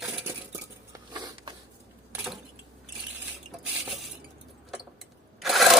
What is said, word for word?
(no speech)